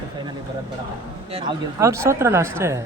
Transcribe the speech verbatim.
Finally ಬರೋದು ಬೇಡ ಅವ್ರು ಸೋತ್ರಲ್ಲ ಅಷ್ಟೇ.